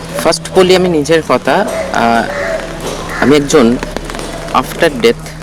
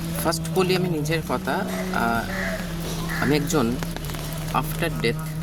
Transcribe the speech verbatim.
first বলি আমি নিজের কথা, আমি একজন আফটার ডেথ